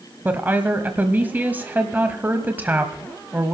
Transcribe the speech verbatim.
But either Epimetheus had not heard the tap, or